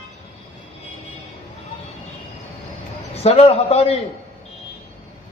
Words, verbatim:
सरळ हाताने